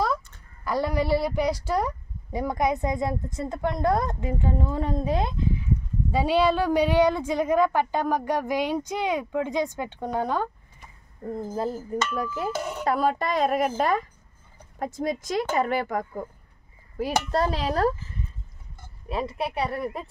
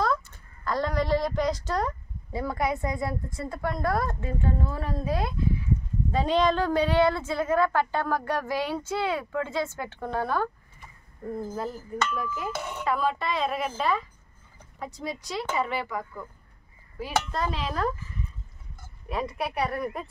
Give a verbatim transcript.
అల్లం వెల్లుల్లి పేస్ట్, నిమ్మకాయ సైజ్ అంత చింతపండు, దీంట్లో నూనె ఉంది, ధనియాలు మిరియాలు జీలకర్ర పట్టా మగ్గ వేయించి పొడి చేసి పెట్టుకున్నాను. మళ్ళీ దీంట్లోకి టమాటా, ఎర్రగడ్డ, పచ్చిమిర్చి, కరివేపాకు, వీటితో నేను ఎంటకాయ కర్రీ